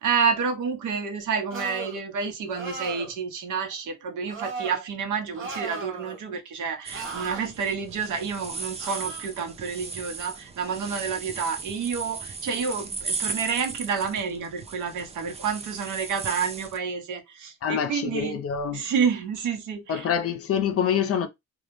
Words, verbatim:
Eh, però comunque sai com'è nei paesi quando sei, ci, ci nasci, è proprio io infatti a fine maggio considera torno giù perché c'è una festa religiosa, io non sono più tanto religiosa, la Madonna della Pietà, e io, cioè io tornerei anche dall'America per quella festa, per quanto sono legata al mio paese, Ah, e ma ci quindi credo. sì, sì, sì. Ho tradizioni come io sono